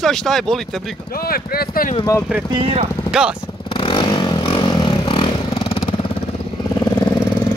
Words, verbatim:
Sad šta je, bolite briga. Daj, prestani me maltretira. Gas.